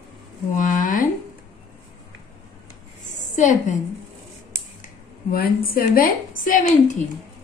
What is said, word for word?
One, seven. One, seven, seventeen.